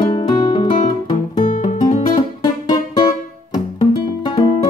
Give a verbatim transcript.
(no speech)